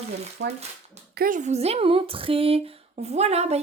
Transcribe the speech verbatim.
poils que je vous ai montré. Voilà, bah